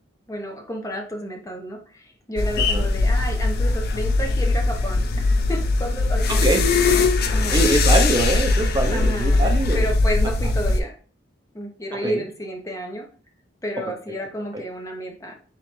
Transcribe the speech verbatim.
Bueno, comparar tus metas, ¿no? Yo la tengo de, ay, antes de los treinta quiero ir a Japón. ¿Cuánto parece? Ok. Sí, es válido, ¿eh? Eso es válido, es válido. Pero pues no fui todavía. Quiero okay. ir el siguiente año. Pero oh, sí era como que una meta